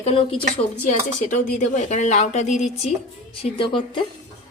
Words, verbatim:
এখানেও কিছু সবজি আছে, সেটাও দিয়ে দেবো। এখানে লাউটা দিয়ে দিচ্ছি সিদ্ধ করতে।